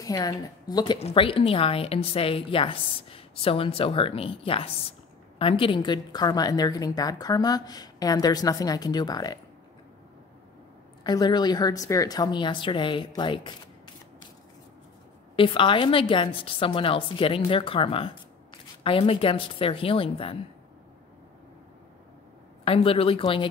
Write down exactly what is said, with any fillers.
can look it right in the eye and say, yes, so-and-so hurt me. Yes, I'm getting good karma and they're getting bad karma, and there's nothing I can do about it. I literally heard Spirit tell me yesterday, like, if I am against someone else getting their karma, I am against their healing then. I'm literally going against